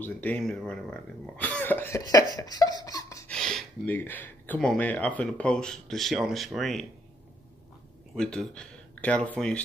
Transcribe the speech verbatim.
and demons running around anymore. Nigga, come on, man. I'm finna post the shit on the screen with the California